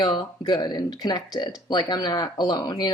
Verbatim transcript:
feel good and connected, like I'm not alone, you know?